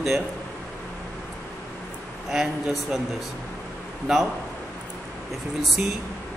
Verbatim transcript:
there and just run this. Now if you will see